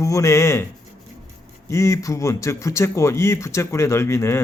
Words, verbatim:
부분에 이 부분, 즉 부채꼴, 이 부채꼴의 넓이는